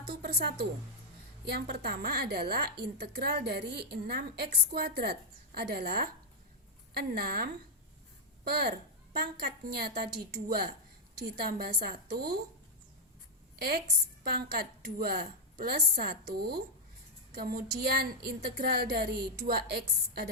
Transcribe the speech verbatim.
satu persatu. Yang pertama adalah integral dari enam x kuadrat adalah enam per pangkatnya tadi dua ditambah satu x pangkat dua plus satu. Kemudian integral dari dua x adalah